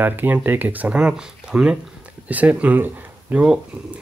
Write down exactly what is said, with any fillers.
Are की and take action, है ना। हमने इसे जो